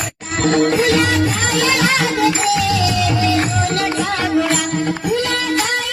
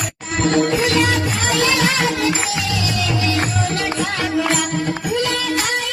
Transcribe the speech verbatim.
(no speech)